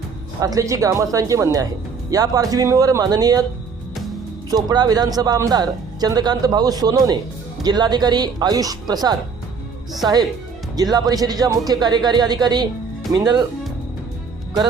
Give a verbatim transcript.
असल्याची ग्रामस्थांचे म्हणणे आहे। या पार्श्वभूमीवर माननीय चोपडा विधानसभा आमदार चंद्रकांत भाऊ सोनवणे, जिल्हाधिकारी आयुष प्रसाद साहेब, जिल्हा परिषदेच्या मुख्य कार्यकारी अधिकारी मिनल करत